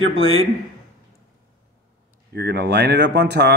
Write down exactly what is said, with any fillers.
your blade, you're gonna line it up on top.